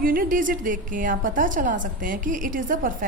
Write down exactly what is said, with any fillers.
unit digit देख के आप पता चला सकते हैं कि इट इज़ द परफेक्ट